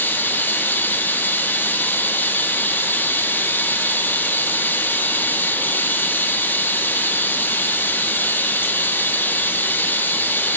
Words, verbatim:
(no speech)